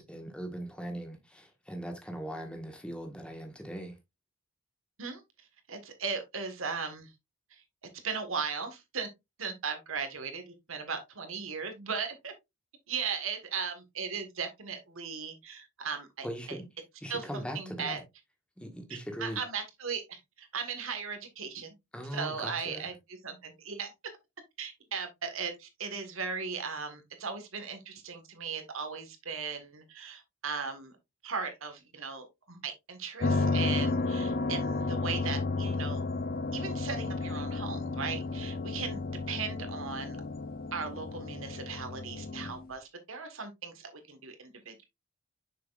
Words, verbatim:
in urban planning, and that's kinda why I'm in the field that I am today. Mhm. It's it was, um it's been a while since since I've graduated. It's been about twenty years, but yeah, it, um, it is definitely, um, I Well, you I should it's you still should come back something to that that. You you you should I really. I'm actually I'm in higher education, Oh, so I I gotcha. do something yeah, yeah, but it's it is very, um it's always been interesting to me. It's always been, um, part of, you know, my interest in in the way that, you know, even setting up your own home, right? We can depend on our local municipalities to help us, but there are some things that we can do individually.